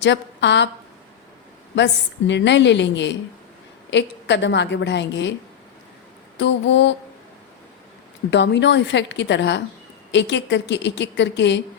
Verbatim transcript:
जब आप बस निर्णय ले लेंगे, एक कदम आगे बढ़ाएंगे, तो वो डोमिनो इफ़ेक्ट की तरह एक एक करके एक एक करके